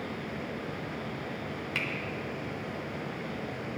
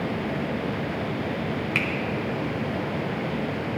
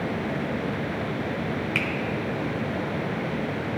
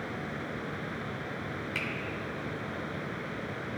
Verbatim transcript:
(no speech)